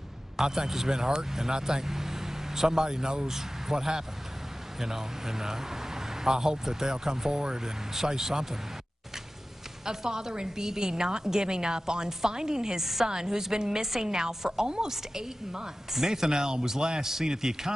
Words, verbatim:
I think he's been hurt, and I think somebody knows what happened, you know, and uh, I hope that they'll come forward and say something. A father in Beebe not giving up on finding his son, who's been missing now for almost eight months. Nathan Allen was last seen at the